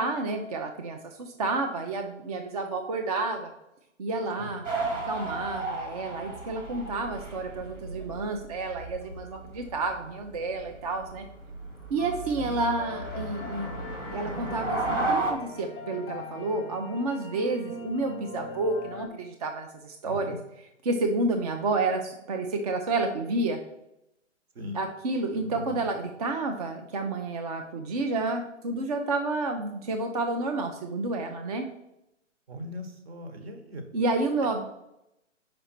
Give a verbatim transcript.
né? Porque a criança assustava e a minha bisavó acordava, ia lá, acalmava ela, e disse que ela contava a história para as outras irmãs dela, e as irmãs não acreditavam, riam dela e tal, né? E assim, ela, ela contava assim, o que acontecia, pelo que ela falou, algumas vezes o meu bisavô, que não acreditava nessas histórias, porque segundo a minha avó, era, parecia que era só ela que via, sim, aquilo, então quando ela gritava, que a mãe ia lá acudir, já, tudo já tava, tinha voltado ao normal, segundo ela, né? Olha só, e aí? E aí o meu...